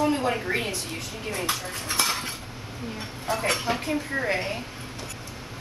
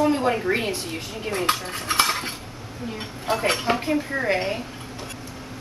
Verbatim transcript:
Told me what ingredients to use. She didn't give me instructions. Yeah. Okay, pumpkin puree.